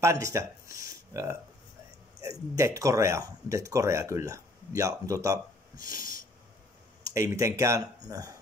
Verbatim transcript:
bändistä. Dead Korea, Dead Korea kyllä. Ja tota, ei mitenkään